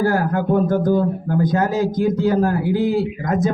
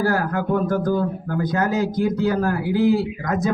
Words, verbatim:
ಹಾಕುವಂಥದ್ದು ನಮ್ಮ ಶಾಲೆಯ ಕೀರ್ತಿಯನ್ನ ಇಡೀ ರಾಜ್ಯ